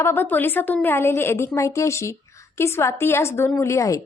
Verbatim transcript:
याबाबत पोलिसातून मिळालेली अधिक माहिती अशी की स्वाती यास दोन मुली आहेत.